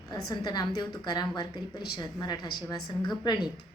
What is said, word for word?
संत नामदेव तुकाराम वारकरी परिषद मराठा सेवा संघ प्रणीत